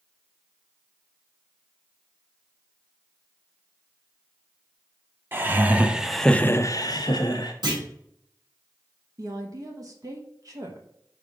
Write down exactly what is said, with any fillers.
The idea of a state church